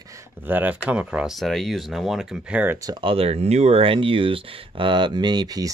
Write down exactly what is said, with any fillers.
that I've come across that I use, and I want to compare it to other newer and used uh, mini P